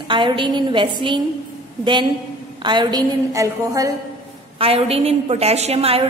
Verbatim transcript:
iodine in Vaseline, then iodine in alcohol, iodine in potassium iodide.